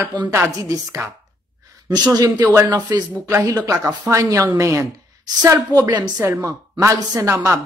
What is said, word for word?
pou m'ta di diskat. M'chonge m'te wèl nan Facebook la, he look like a fine young man. Seul problème seulement, Marie Saint-Amab